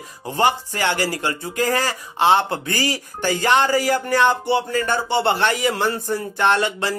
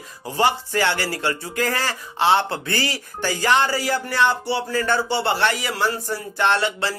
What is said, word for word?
वक्त से आगे निकल चुके हैं। आप भी तैयार रहिए, अपने आप को, अपने डर को भगाइए, मन संचालक बनिए।